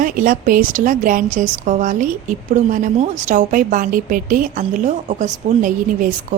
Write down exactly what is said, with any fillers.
ఇలా పేస్ట్లా గ్రైండ్ చేసుకోవాలి. ఇప్పుడు మనము స్టవ్ పై బాండీ పెట్టి అందులో ఒక స్పూన్ నెయ్యిని వేసుకోవాలి.